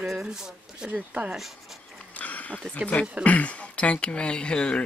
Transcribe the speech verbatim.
Du ritar här. Att det ska bli för något. Tänk mig hur